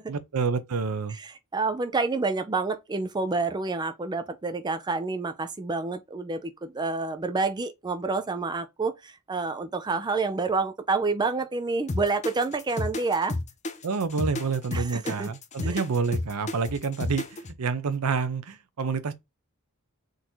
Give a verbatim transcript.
Betul betul. Ya ampun, Kak, ini banyak banget info baru yang aku dapat dari Kakak nih. Makasih banget udah ikut, eee, berbagi, ngobrol sama aku, eee, untuk hal-hal yang baru aku ketahui banget ini. Boleh aku contek ya nanti ya? Oh, boleh boleh tentunya, Kak. Tentunya boleh, Kak. Apalagi kan tadi yang tentang komunitas